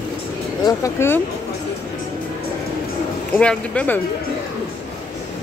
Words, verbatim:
Welcome. Around the ribbon.